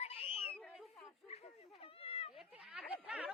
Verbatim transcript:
এতে আগে